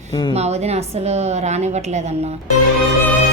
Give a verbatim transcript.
మా వదిన అస్సలు రానివ్వట్లేదన్న.